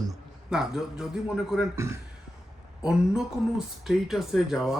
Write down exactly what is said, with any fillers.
না, যদি মনে করেন অন্য কোনো স্টেটাসে যাওয়া